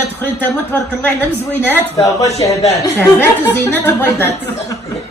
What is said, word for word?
اخرين تما تبارك الله عليهم زوينات، تا هما شهبات شهبات وزينات وبيضات.